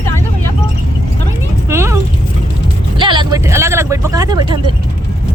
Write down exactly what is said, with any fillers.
हम्म ले अलग बैठ अलग अलग बैठ पका दे बैठन दे